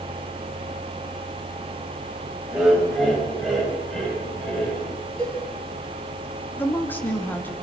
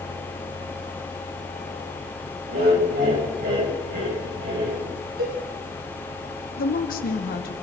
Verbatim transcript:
The monks knew how to